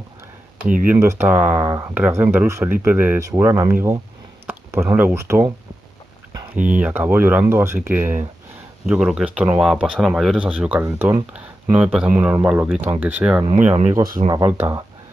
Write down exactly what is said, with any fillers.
y viendo esta reacción de Luis Felipe, de su gran amigo, pues no le gustó y acabó llorando. Así que yo creo que esto no va a pasar a mayores, ha sido calentón. No me parece muy normal lo que hizo, aunque sean muy amigos, es una falta